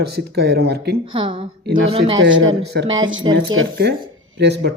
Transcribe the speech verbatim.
sheet का arrow marking हाँ, inner sheet का एरो मैच करके प्रेस बटन